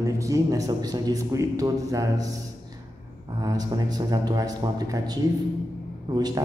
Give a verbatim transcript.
Aqui nessa opção de excluir todas as, as conexões atuais com o aplicativo, eu vou estar